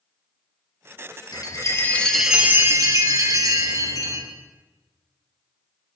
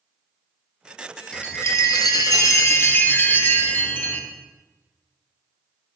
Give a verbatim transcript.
(no speech)